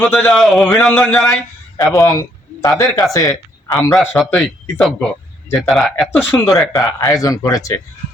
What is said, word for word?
অভিনন্দন জানাই এবং তাদের কাছে আমরা সত্যই কৃতজ্ঞ যে তারা এত সুন্দর একটা আয়োজন করেছে।